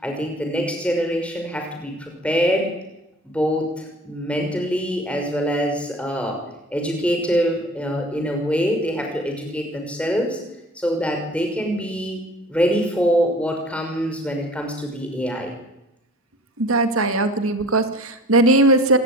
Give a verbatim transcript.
I think the next generation have to be prepared both mentally as well as uh, educative uh, in a way. They have to educate themselves so that they can be ready for what comes when it comes to the A I. That's I agree because the name itself